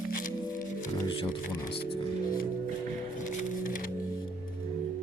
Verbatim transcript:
Rozdział dwunasty.